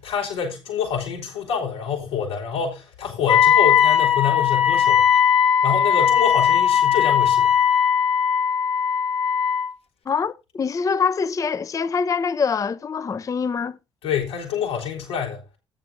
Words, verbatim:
他是在中国好声音出道的，然后火的，然后他火了之后参加那湖南卫视的歌手，然后那个中国好声音是浙江卫视的。啊，你是说他是先先参加那个中国好声音吗？对，他是中国好声音出来的。